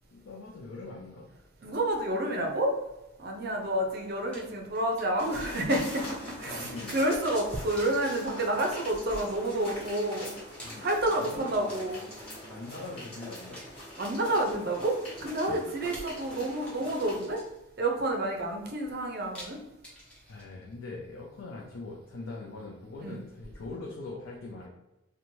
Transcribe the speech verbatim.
누가 봐도 여름 아닌가? 누가 봐도 여름이라고? 아니야, 너 아직 여름이 지금 돌아오지 않았는데. 그럴 수가 없어. 여름에는 밖에 나갈 수가 없잖아. 너무 더웠고. 활동을 못 한다고. 안 나가도 된다고? 안 나가도 된다고? 근데 사실 집에 있어도 너무 너무 더운데? 에어컨을 만약에 안 켜는 상황이라면은? 네, 근데 에어컨을 안 켜고 산다는 거는 그거는 응. 겨울로 쳐도 밝기 말